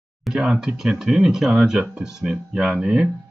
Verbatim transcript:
Antik kentinin iki ana caddesinin yani